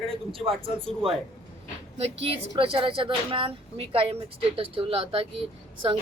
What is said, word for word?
तुमची वाटचाल सुरू आहे. नक्कीच प्रचाराच्या दरम्यान मी कायम एक स्टेटस ठेवला होता की संघ